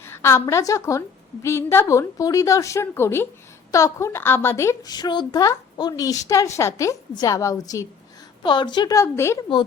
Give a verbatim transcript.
আমরা যখন বৃন্দাবন পরিদর্শন করি তখন আমাদের শ্রদ্ধা ও নিষ্ঠার সাথে যাওয়া উচিত। পর্যটকদের